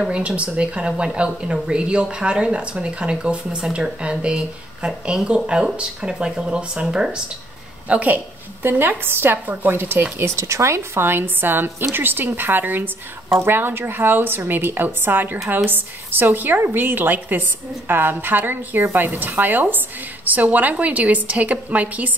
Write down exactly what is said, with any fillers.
arrange them so they kind of went out in a radial pattern. That's when they kind of go from the center and they kind of angle out, kind of like a little sunburst. Okay, the next step we're going to take is to try and find some interesting patterns around your house or maybe outside your house. So here I really like this um, pattern here by the tiles. So what I'm going to do is take a, my piece